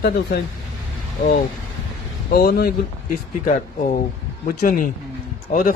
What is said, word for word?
উঠাই ও ও নো এগুলো স্পিকার ও বুঝছো নি ও